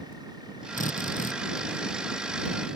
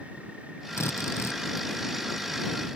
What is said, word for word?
(no speech)